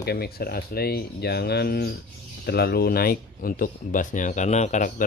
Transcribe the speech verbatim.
Pakai mixer asli jangan terlalu naik untuk bassnya karena karakter